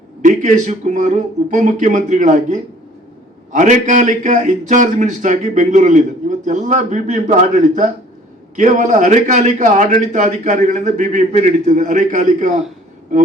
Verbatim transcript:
D K Shivakumar ಉಪಮುಖ್ಯಮಂತ್ರಿಗಳಾಗಿ ಅರೆಕಾಲಿಕ incharge minister ಆಗಿ ಬೆಂಗಳೂರಲ್ಲಿದೆ. ಇವತ್ತೆಲ್ಲ B B M P ಆಡಳಿತ ಕೇವಲ ಅರೆಕಾಲಿಕ ಆಡಳಿತಾಧಿಕಾರಿಗಳಿಂದ ಬಿ ಬಿ ಎಂ ಪಿ ನಡೀತಿದೆ. ಅರೆಕಾಲಿಕ